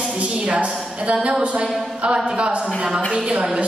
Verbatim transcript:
hästi siiras ja ta on nõus alati kaasa minema kõigi lollustega.